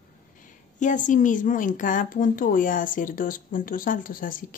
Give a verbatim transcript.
Y asimismo en cada punto voy a hacer dos puntos altos, así que